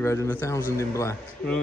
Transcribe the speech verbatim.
red and a thousand in black.